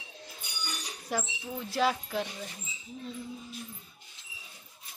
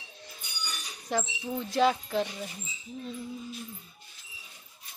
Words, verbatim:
सब पूजा कर रहे हैं।